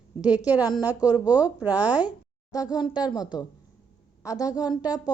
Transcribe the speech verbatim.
ঢেকে রান্না করব প্রায় আধা ঘন্টার মতো। আধা ঘন্টা